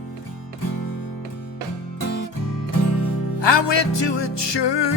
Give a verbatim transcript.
I went to a church